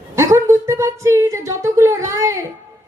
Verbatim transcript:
এখন বুঝতে পারছি যে যতগুলো রায়